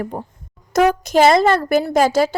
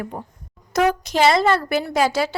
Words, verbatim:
দেব। তো খেয়াল রাখবেন ব্যাটারটা